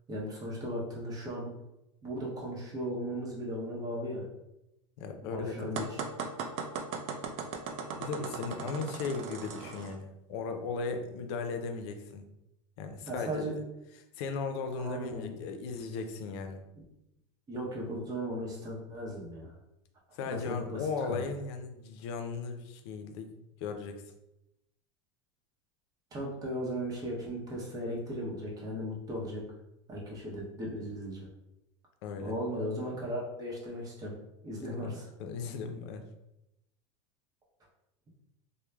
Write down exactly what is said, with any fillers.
Yani sonuçta baktığında şu an burada konuşuyor olmamız bile ona bağlı ya. Ya öyle tabii ki. Tabii senin ama şey gibi düşün yani. Or olaya müdahale edemeyeceksin. Yani sadece, ya sadece senin orada olduğunu da bilmeyecek, izleyeceksin yani. Yok yok o zaman onu istemezdim ya. Sadece yani o olayı yani canlı bir şekilde göreceksin. Çok da o zaman bir şey yapayım. Tesla elektriği bulacak. Kendi mutlu olacak. Ben köşede dümdüz izleyeceğim. Öyle. Olmadı. O zaman karar değiştirmek istiyorum. İzin varsa. İzin var.